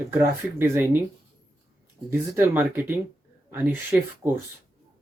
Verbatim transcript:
graphic designing, digital marketing आणि chef course